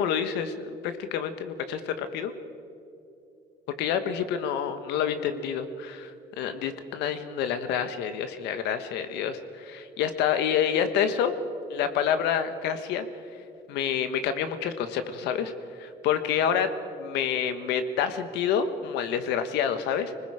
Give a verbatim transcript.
Como lo dices, prácticamente lo cachaste rápido, porque ya al principio no, no lo había entendido. Eh, di- Anda diciendo de la gracia de Dios y la gracia de Dios. Y hasta, y, y hasta eso, la palabra gracia me, me cambió mucho el concepto, ¿sabes? Porque ahora me, me da sentido como el desgraciado, ¿sabes?